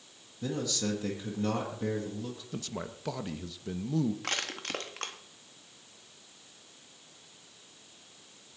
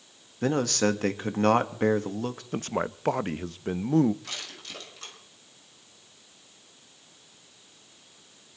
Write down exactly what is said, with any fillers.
Minnows said they could not bear the looks since my body has been moved.